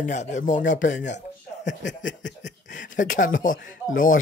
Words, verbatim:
Det är många pengar. Det kan Lars